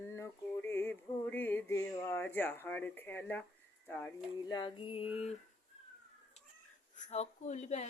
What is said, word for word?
করে ভরে দেওয়া যাহার খেলা তারই লাগি সকল